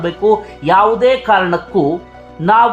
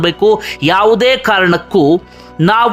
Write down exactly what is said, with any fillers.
ಬೇಕು. ಯಾವುದೇ ಕಾರಣಕ್ಕೂ ನಾವು